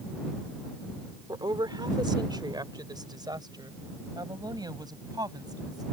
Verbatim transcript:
For over half a century after this disaster, Babylonia was a province in